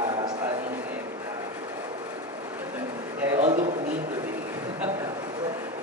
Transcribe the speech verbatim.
uh, studying in uh, they all look mean to me.